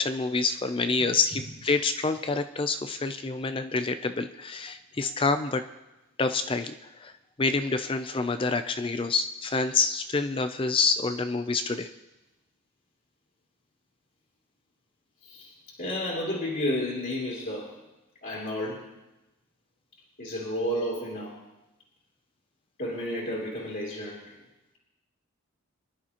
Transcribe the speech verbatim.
action movies for many years. He played strong characters who felt human and relatable. His calm but tough style made him different from other action heroes. Fans still love his older movies today. Yeah, another big uh, name is uh, Arnold. His role of in uh, Terminator become a legend.